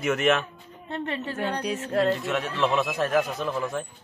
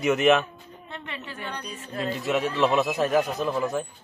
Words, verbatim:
দিও দিয়া বেন্টিজ বেন্টিজ গলা লফলসা সাইজা আছে লফলসা